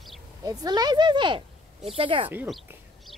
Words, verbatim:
It's the Maze's hair. It's a girl. Silk.